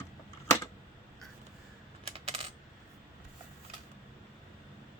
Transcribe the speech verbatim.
(no speech)